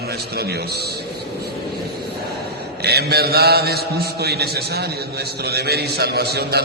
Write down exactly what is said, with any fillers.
nuestro Dios. En verdad es justo y necesario, es nuestro deber y salvación